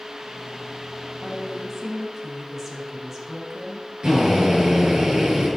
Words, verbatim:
By releasing the key, the circuit is broken.